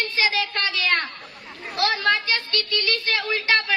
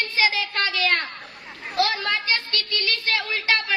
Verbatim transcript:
से देखा गया और माचिस की तीली से उल्टा